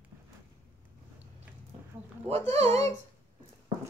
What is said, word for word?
What the heck?